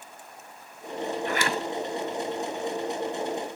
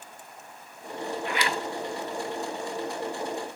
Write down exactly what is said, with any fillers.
(no speech)